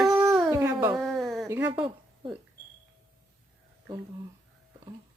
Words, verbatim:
You can have both. You can have both. Look. Boom, boom, boom.